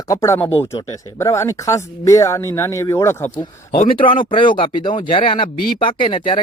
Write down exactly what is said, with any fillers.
કપડામાં બહુ ચોટે છે, બરાબર. આની ખાસ બે આની નાની એવી ઓળખ આપું. હવે મિત્રો આનો પ્રયોગ આપી દઉં. જયારે આના બી પાકે ને ત્યારે